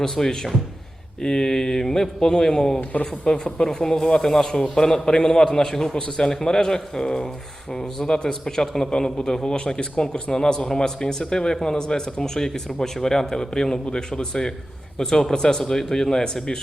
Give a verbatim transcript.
користуючим. І ми плануємо переформувати нашу, перейменувати наші групи в соціальних мережах, задати спочатку, напевно, буде оголошено якийсь конкурс на назву громадської ініціативи, як вона називається, тому що є якісь робочі варіанти, але приємно буде, якщо до цього, до цього процесу доєднається більше